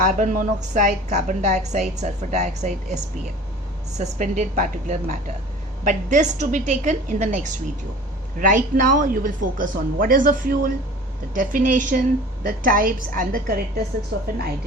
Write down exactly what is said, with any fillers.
carbon monoxide, carbon dioxide, sulfur dioxide, S P M, suspended particulate matter. But this to be taken in the next video. Right now you will focus on what is a fuel, the definition, the types and the characteristics of an ideal